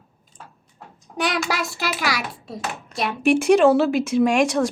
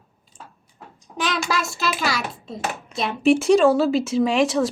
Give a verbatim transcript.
Ben başka kağıt dikeceğim. Bitir, onu bitirmeye çalış.